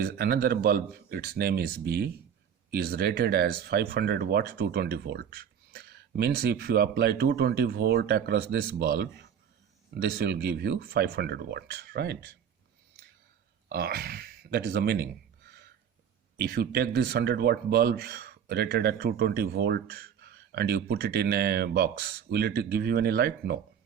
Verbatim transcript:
Another bulb, its name is B, is rated as five hundred watt two hundred twenty volt. Means if you apply two hundred twenty volt across this bulb, this will give you five hundred watt, right? Uh, that is the meaning. If you take this one hundred watt bulb rated at two hundred twenty volt and you put it in a box, will it give you any light? No.